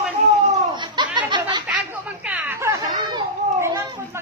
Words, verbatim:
Magtago man ka.